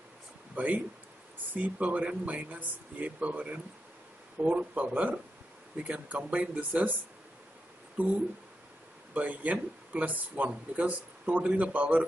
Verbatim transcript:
by c power n minus a power n whole power. We can combine this as two by n plus one, because totally the power